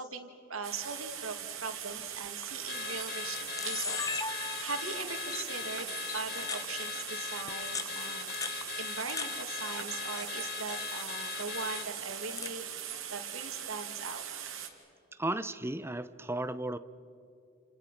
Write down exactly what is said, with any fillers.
solving, uh, solving pro- problems and seeing real res- results. Have you ever considered other options besides um, environmental science, or is that uh, the one that I really that really stands out? Honestly, I have thought about